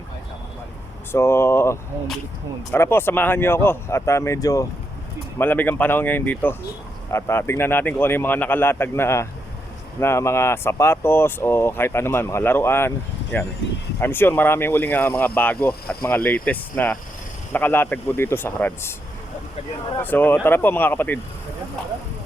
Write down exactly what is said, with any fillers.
So, tara po, samahan niyo ako. At uh, medyo malamig ang panahon ngayon dito. At uh, tingnan natin kung ano yung mga nakalatag na na mga sapatos o kahit ano man, mga laruan. Yan. I'm sure maraming uling uh, mga bago at mga latest na nakalatag po dito sa Harrods. So tara po mga kapatid.